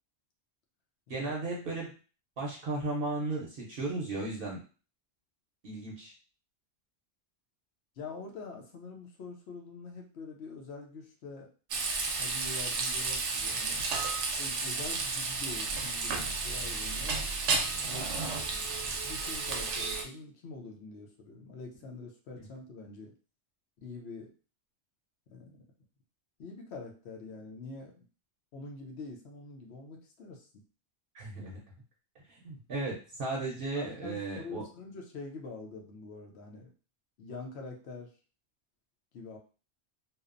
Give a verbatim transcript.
Genelde hep böyle baş kahramanı seçiyoruz ya, o yüzden ilginç. Ya orada sanırım bu soru sorulduğunda hep böyle bir özel güç ve acı yardımcı çıkıyor. Yani özel bir gücü değil. Bir kim karakteri kim olurdun diye soruyorum. Alexander Supertramp da bence iyi bir e, iyi bir karakter yani. Niye onun gibi değilsen onun gibi olmak istersin. Evet, sadece e, o sorunca şey gibi algıladım bu arada, hani yan karakter gibi